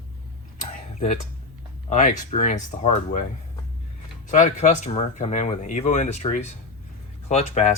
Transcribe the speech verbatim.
that I experienced the hard way. So I had a customer come in with an Evo Industries clutch basket.